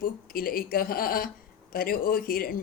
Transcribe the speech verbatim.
പുക്കിലൈകഃ പരോ Hiranya